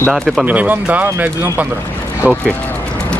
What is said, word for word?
दहा ते पंधरा, मिनिमम दहा, मॅक्झिमम पंधरा. ओके.